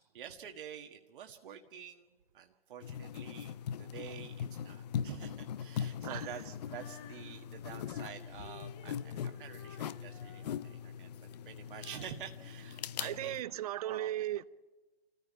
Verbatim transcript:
Yesterday it was working. Unfortunately, today it's not. So that's that's the the downside of. I'm, I'm not really sure if that's related to the internet, but pretty much. I think it's not only